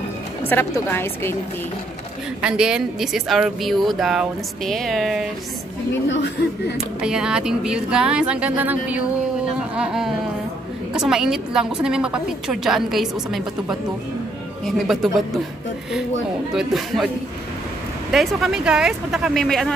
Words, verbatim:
Masarap to guys, green tea. And then, this is our view downstairs. Ayan ang ating view guys. Ang ganda ng view. Oo. Kaso mainit lang. Gusto namin magpa-picture dyan guys. O sa may bato-bato. Ayan, may bato-bato. Oh, tuwad-tuwad. Dahil so kami guys, punta kami. May ano